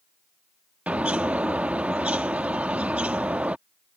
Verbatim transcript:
(no speech)